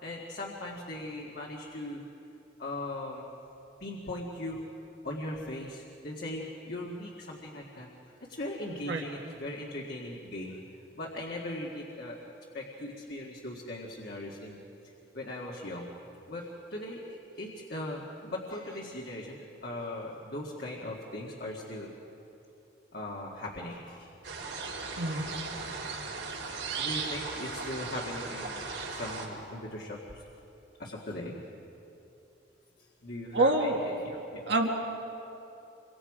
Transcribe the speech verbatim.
And sometimes they manage to uh, pinpoint you on your face and say you're weak, something like that. It's very Right. engaging and it's very entertaining game. But I never really uh, expect to experience those kind of scenarios in, when I was young. But today, it's uh, but for today's generation, uh, those kind of things are still uh, happening. Mm. Do you think it's still happening in some computer shops as of today? Do you have any? Oh, You know, yeah. um,